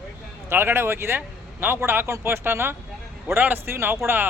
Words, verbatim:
ತಳಗಡೆ ಹೋಗಿದೆ. ನಾವು ಕೂಡ ಹಾಕೊಂಡು ಪೋಸ್ಟನ್ನು ಓಡಾಡಿಸ್ತೀವಿ. ನಾವು ಕೂಡ